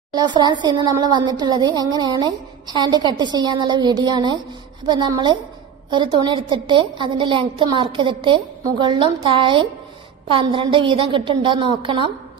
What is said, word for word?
Hello friends, ഇന്ന് നമ്മൾ വന്നിട്ടുള്ളത് എങ്ങനെയാണ് ഹാൻഡ് കട്ട് ചെയ്യാന്നുള്ള വീഡിയോ ആണ്. അപ്പോൾ നമ്മൾ ഒരു തുണി എടുത്തിട്ട് അതിന്റെ ലെങ്ത് മാർക്ക് ചെയ്തിട്ട് മുകളിലും താഴെ പന്ത്രണ്ട് വീതം കിട്ടുന്നുണ്ടോ നോക്കണം.